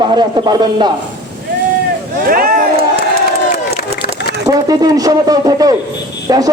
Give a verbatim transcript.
পাহাড়ে আসতে পারবেন না। প্রতিদিন সমতল থেকে দেশে